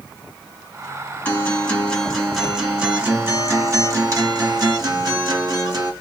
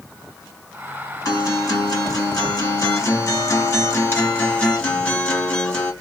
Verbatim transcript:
(no speech)